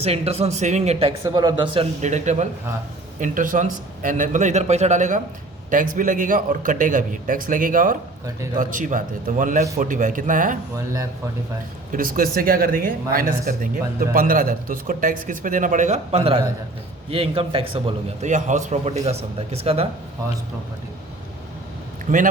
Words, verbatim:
जैसे interest on saving है taxable और दस हज़ार डिडक्टेबल। हाँ, इंटरेस्ट ऑन मतलब इधर पैसा डालेगा, टैक्स भी लगेगा और कटेगा भी, टैक्स लगेगा और कटेगा, तो अच्छी बात है। तो वन लाख फोर्टी फाइव कितना है? One lakh forty five. फिर उसको इससे क्या कर देंगे? माइनस कर देंगे, तो पंद्रह हज़ार। तो उसको टैक्स किस पे देना पड़ेगा? पंद्रह हज़ार। ये इनकम टैक्सेबल हो गया। तो ये हाउस प्रॉपर्टी का शब्द है, किसका था? House property. मैंने